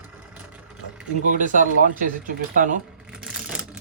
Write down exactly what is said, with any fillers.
ఇంకొకటి sir launch చేసి చూపిస్తాను.